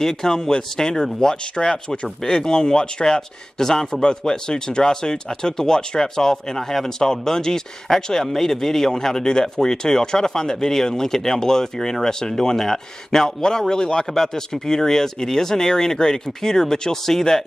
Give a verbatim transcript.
did come with standard watch straps, which are big, long watch straps designed for both wetsuits and dry suits. I took the watch straps off and I have installed bungees. Actually, I made a video on how to do that for you too. I'll try to find that video and link it down below if you're interested in doing that. Now, what I really like about this computer is it is an Air integrated computer, but you'll see that